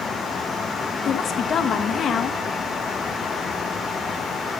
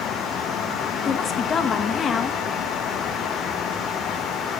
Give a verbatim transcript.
He must be done by now.